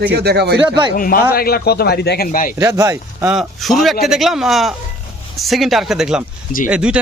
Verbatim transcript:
থেকেও দেখা ভাই রিয়াদ ভাই মাথা এগুলা কত ভারী দেখেন ভাই রিয়াদ ভাই শুরু একটা দেখলাম সেকেন্ড আরেকটা দেখলাম জি এই দুইটা